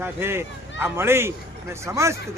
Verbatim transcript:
સાથે આ મળી અને સમસ્ત